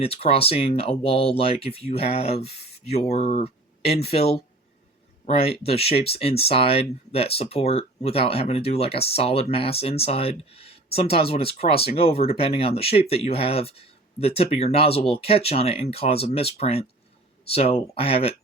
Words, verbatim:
It's crossing a wall like if you have your infill, right? The shapes inside that support without having to do like a solid mass inside. Sometimes when it's crossing over, depending on the shape that you have, the tip of your nozzle will catch on it and cause a misprint. So I have it